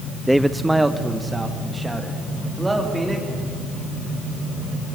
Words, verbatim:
David smiled to himself and shouted, "Hello, Phoenix."